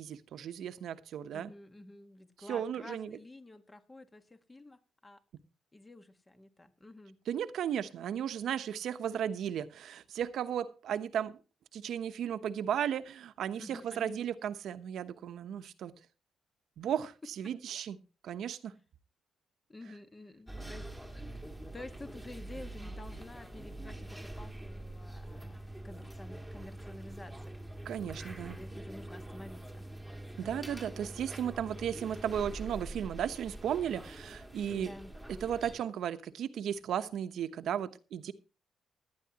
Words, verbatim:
Дизель тоже известный актер, да? Мгм, мгм. Ведь Всё, гла он уже не красную г линию он проходит во всех фильмах, а идея уже вся не та. Мгм. Да нет, конечно, они уже, знаешь, их всех возродили. Всех, кого они там в течение фильма погибали, они всех Мгм, они возродили в конце. Ну, я думаю: "Ну что ты, Бог всевидящий, конечно". Мгм, мгм. То есть то есть тут уже идея уже не должна перегибать вот эту палку, а, коммерциали коммерциализации. Конечно, да. Здесь уже нужно остановиться. Да-да-да. То есть если мы там вот если мы с тобой очень много фильмов, да, сегодня вспомнили, и Да. это вот о чём говорит? Какие-то есть классные идеи, когда вот иде